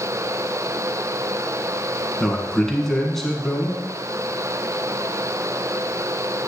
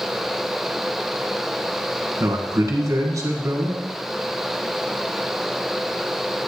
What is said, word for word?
Am I pretty then, said Bella?